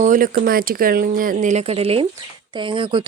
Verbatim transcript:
ഓലൊക്കെ മാറ്റി കളഞ്ഞ നിലക്കടലയും തേങ്ങാക്കൊത്ത്